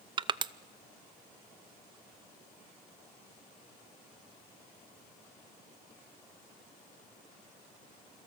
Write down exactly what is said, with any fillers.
(no speech)